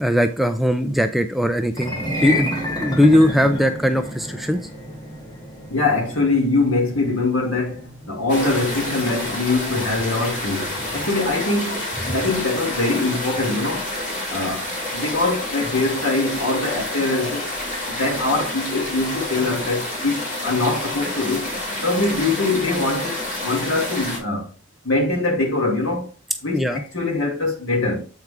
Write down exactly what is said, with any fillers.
uh, like a home jacket or anything? Do you, do you have that kind of restrictions? Yeah, actually, you makes me remember that the, all the restriction that we used to have in our school. Actually, I think that is that was very important, you know, uh, because the hairstyle or the appearance that our teachers used to tell us that we are not supposed to do. So we usually they wanted wanted us to uh, maintain the decorum, you know, which Yeah. actually helped us better.